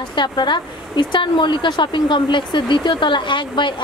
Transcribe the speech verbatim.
আজকে আপনারা eastern Mallika shopping কমপ্লেক্সের দ্বিতীয় তলা এক বাই